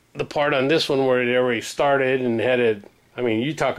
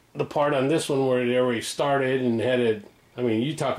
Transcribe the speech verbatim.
the part on this one where it already started and had it, I mean, you talk